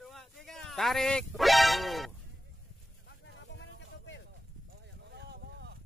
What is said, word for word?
Tarik.